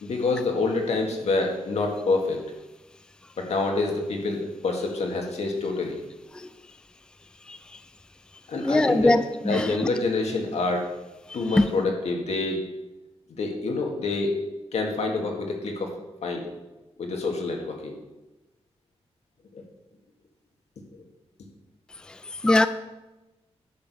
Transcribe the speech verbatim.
Because the older times were not perfect, but nowadays the people perception has changed totally. And I Yeah, think that that's the younger generation are too much productive. They they you know they can find a work with a click of mind with the social networking. yeah.